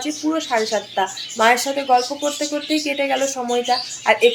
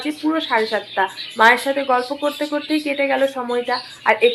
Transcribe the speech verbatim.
যে পুরো সাড়ে সাতটা। মায়ের সাথে গল্প করতে করতেই কেটে গেল সময়টা। আর